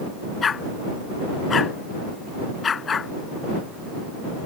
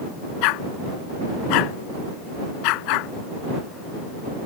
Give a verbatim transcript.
(no speech)